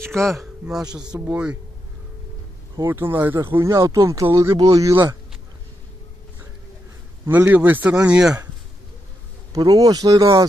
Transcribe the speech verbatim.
Чка наша з собою. От вона, эта хуйня, в том-то рыба ловила на левой стороне. Прошлый раз